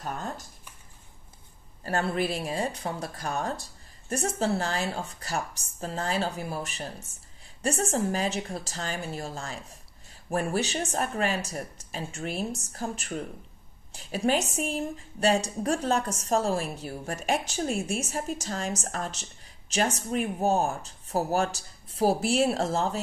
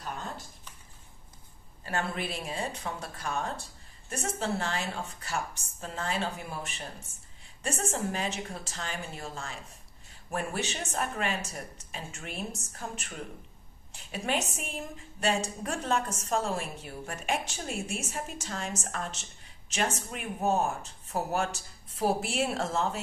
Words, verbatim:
card, and I'm reading it from the card. This is the Nine of Cups, the Nine of Emotions. This is a magical time in your life, when wishes are granted and dreams come true. It may seem that good luck is following you, but actually these happy times are just reward for what, for being a loving